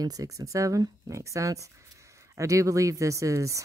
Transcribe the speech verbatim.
six and seven makes sense. I do believe this is